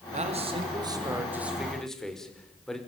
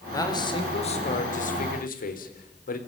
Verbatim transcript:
Not a single scar disfigured his face, but it